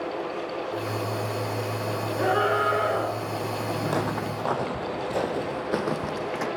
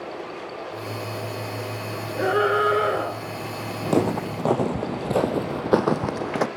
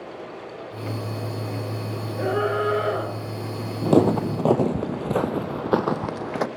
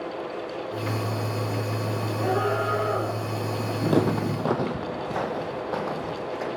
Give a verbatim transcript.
(no speech)